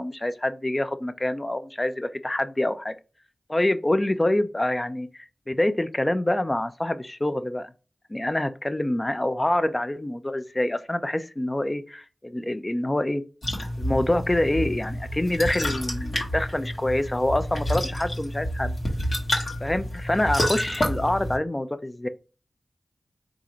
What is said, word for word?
مش عايز حد يجي ياخد مكانه، او مش عايز يبقى في تحدي او حاجه. طيب قول لي، طيب آه يعني بدايه الكلام بقى مع صاحب الشغل بقى، يعني انا هتكلم معاه او هعرض عليه الموضوع ازاي؟ اصل انا بحس ان هو ايه، ال- ال- ان هو ايه الموضوع كده ايه، يعني اكني داخل داخله مش كويسه، هو اصلا ما طلبش حد ومش عايز حد، فاهم؟ فانا اخش اعرض عليه الموضوع ازاي؟